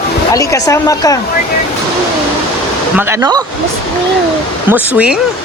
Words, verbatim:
Ali, kasama ka. Mag ano? Muswing. Muswing?